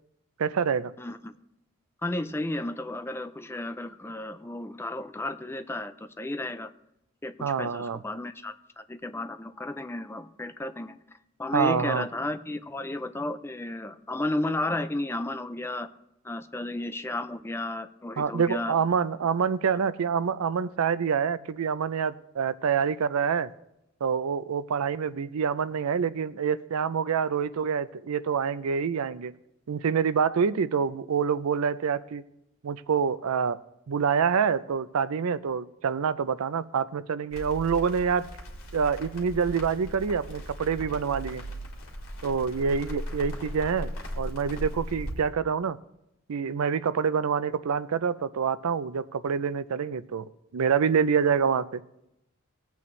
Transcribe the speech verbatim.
कैसा रहेगा? हम्म हम्म। हाँ नहीं सही है, मतलब अगर कुछ अगर अ, वो उधार उधार दे देता है तो सही रहेगा कि हाँ कुछ पैसा हाँ उसको हाँ बाद में शा, शादी के बाद हम लोग कर देंगे, पेड कर देंगे। और मैं ये हाँ कह रहा हाँ। था कि और ये बताओ, ए, अमन उमन आ रहा है कि नहीं? अमन हो गया, अ, उसके बाद ये श्याम हो गया, रोहित हाँ हो देखो, गया। अमन अमन क्या ना कि अमन अमन शायद ही आया, क्योंकि अमन यार अ, तैयारी कर रहा है। तो वो वो पढ़ाई में बिजी, अमन नहीं आए, लेकिन ये श्याम हो गया, रोहित हो गया, ये तो ये तो आएंगे ही आएंगे। इनसे मेरी बात हुई थी, तो वो लोग बोल रहे थे यार कि मुझको अ, बुलाया है तो शादी में, तो चलना तो बताना, साथ में चलेंगे। और उन लोगों ने यार अ, इतनी जल्दीबाजी करी है, अपने कपड़े भी बनवा लिए। तो यही यही चीजें हैं। और मैं भी देखो कि क्या कर रहा हूँ ना, कि मैं भी कपड़े बनवाने का प्लान कर रहा था, तो आता हूँ, जब कपड़े लेने चलेंगे तो मेरा भी ले लिया जाएगा वहां से।